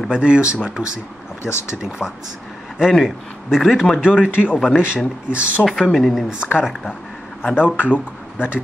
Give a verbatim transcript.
By the way, hiyo si matusi. I'm just stating facts. Anyway, the great majority of a nation is so feminine in its character and outlook that it